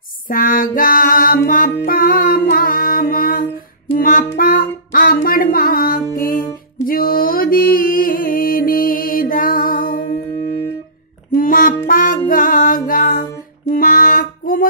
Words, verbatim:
saga Mopa मामा मपा आमर माके जोदी ने दाओ मपा गागा मा कुम